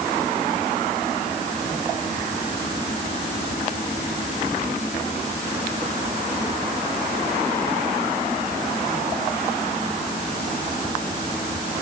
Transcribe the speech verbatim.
(no speech)